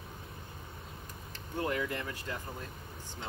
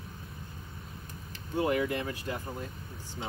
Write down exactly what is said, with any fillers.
A little air damage, definitely. It smells.